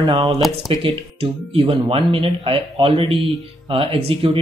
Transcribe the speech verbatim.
Now let's pick it to even one minute. I already uh, executed